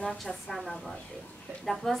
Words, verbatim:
noche a sama vodi. Da